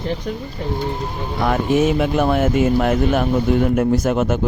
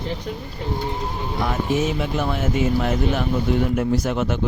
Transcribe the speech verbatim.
আর এই মেঘলা মায়া দিন মায়া দিলে আঙ্গ দুইজনটা মিশা কথা